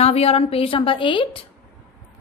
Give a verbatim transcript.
Now we are on page number eight.